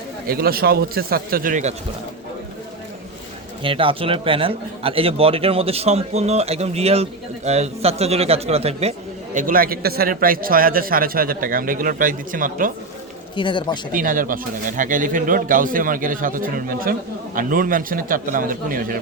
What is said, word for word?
এগুলো সব হচ্ছে সাতটা জরির কাজ করা। এটা আঁচলের প্যানেল, আর এই যে বডিটার মধ্যে সম্পূর্ণ একদম রিয়েল সাতটা জরির কাজ করা থাকবে। এগুলো এক একটা শাড়ির প্রাইস ছয় হাজার সাড়ে ছয় হাজার টাকা। আমরা এগুলোর প্রাইস দিচ্ছি মাত্র তিন হাজার পাঁচশো তিন হাজার পাঁচশো টাকা। ঢাকা এলিফেন্ট রোড গাউসিয়া মার্কেটের সাথে হচ্ছে নূর ম্যানশন, আর নূর ম্যানশনের চারতলা আমাদের পূর্ণিমা।